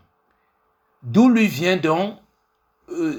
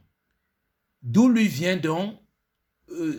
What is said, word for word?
D'où lui vient donc euh,